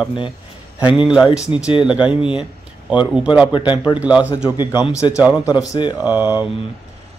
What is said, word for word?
आपने hanging lights नीचे लगाई हुई हैं और ऊपर आपका टेम्पर्ड ग्लास है जो कि गम से चारों तरफ से